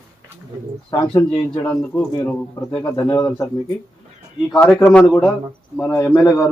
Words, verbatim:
Sanction చేయించడానికి మీరు ప్రత్యేక ధన్యవాదాలు సార్ మీకు. ఈ కార్యక్రమాన్ని కూడా మన ఎమ్మెల్యే గారు